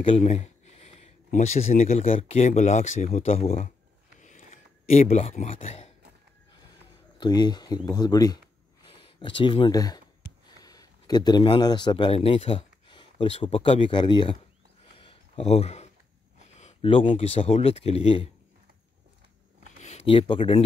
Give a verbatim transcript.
Cycle में मस्जिद से निकल कर के ब्लॉक से होता हुआ ए ब्लॉक में आता है। तो ये एक बहुत बड़ी अचीवमेंट है कि दरमियाना रास्ता पहले नहीं था और इसको पक्का भी कर दिया और लोगों की सहूलत के लिए ये पगडंडी